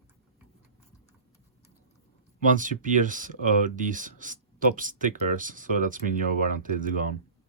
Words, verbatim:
Once you pierce uh, these stop stickers, so that's mean your warranty is gone.